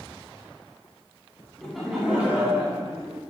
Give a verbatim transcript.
(no speech)